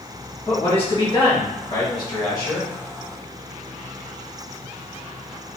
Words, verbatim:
But what is to be done? Cried Mister Usher.